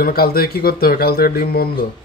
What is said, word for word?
কাল থেকে কি করতে হবে? কাল থেকে ডিম বন্ধ।